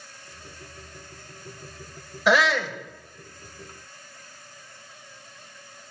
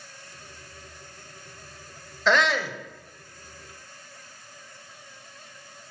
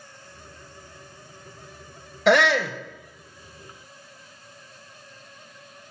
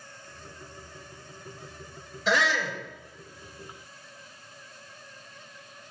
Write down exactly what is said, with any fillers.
Hey!